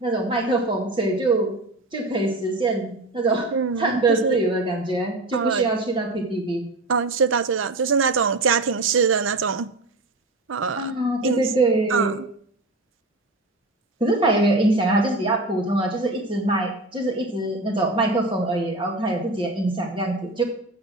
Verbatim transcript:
那种麦克风，所以就就可以实现那种唱歌自由的感觉，就不需要去到 K T V。哦，知道知道，就是那种家庭式的那种，呃，啊，对对对，嗯。可是它也没有音响啊，它就是比较普通的，就是一支麦，就是一支那种麦克风而已，然后它有自己的音响这样子，就